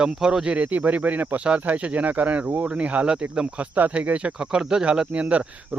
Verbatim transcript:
ડમ્ફરો જે રેતી ભરી ભરીને પસાર થાય છે, જેના કારણે રોડની હાલત એકદમ ખસ્તા થઈ ગઈ છે। ખખડધજ હાલતની અંદર